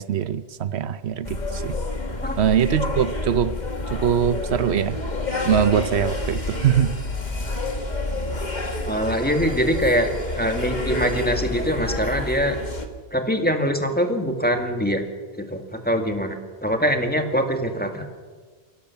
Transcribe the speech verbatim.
sendiri sampai akhir gitu sih. Uh, itu cukup cukup cukup seru ya buat saya waktu itu. Uh, iya sih, jadi kayak uh, imajinasi gitu ya mas, karena dia tapi yang nulis novel tuh bukan dia gitu atau gimana? Takutnya endingnya plot twist nih ternyata.